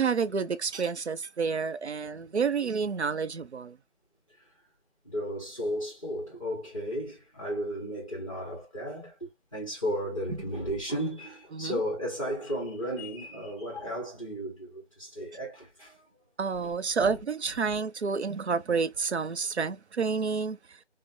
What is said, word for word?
had a good experiences there and they're really knowledgeable. The soul sport. Okay, I will make a note of that. Thanks for the recommendation. Hmm. So, aside from running, uh, what else do you do to stay active? Oh, so I've been trying to incorporate some strength training.